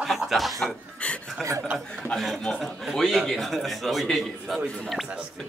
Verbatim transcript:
雑あのもうあのお家芸なんでねお家芸です。